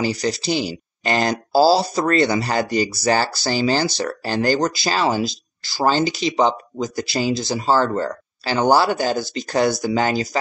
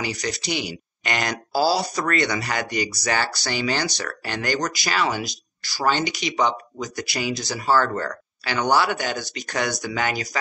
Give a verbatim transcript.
twenty fifteen. And all three of them had the exact same answer, and they were challenged trying to keep up with the changes in hardware. And a lot of that is because the manufacturer